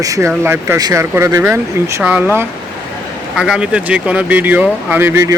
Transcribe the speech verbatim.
Share লাইভটা share করে দেবেন ইনশাআল্লাহ। আগামীতে যে কোনো ভিডিও আমি ভিডিও